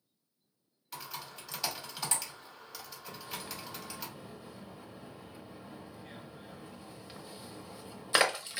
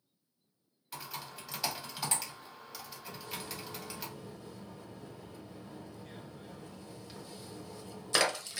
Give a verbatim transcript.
(no speech)